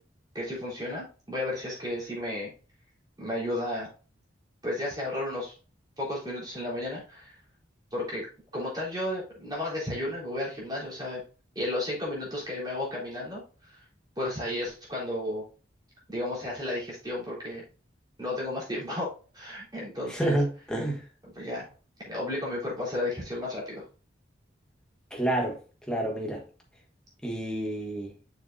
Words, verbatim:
que sí funciona. Voy a ver si es que sí me, me ayuda, pues ya sea ahorrar unos pocos minutos en la mañana, porque como tal yo nada más desayuno y me voy al gimnasio, o sea, y en los cinco minutos que me hago caminando, pues ahí es cuando, digamos, se hace la digestión porque no tengo más tiempo. Entonces, pues ya, obligo a mi cuerpo a hacer la digestión más rápido. Claro, claro, mira.